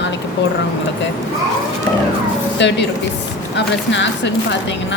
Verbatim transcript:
நாளைக்கு போடுறவங்களுக்கு thirty rupees. அப்புறம் ஸ்நாக்ஸ்ன்னு பார்த்தீங்கன்னா